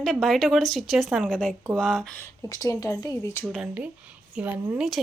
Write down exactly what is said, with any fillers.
అంటే బయట కూడా స్టిచ్ చేస్తాను కదా ఎక్కువ. నెక్స్ట్ ఏంటంటే ఇది చూడండి, ఇవన్నీ